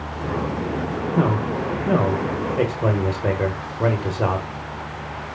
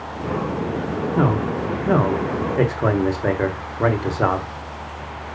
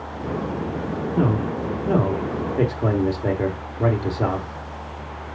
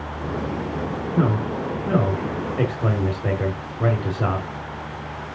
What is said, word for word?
"No, no," exclaimed Miss Baker, ready to sob.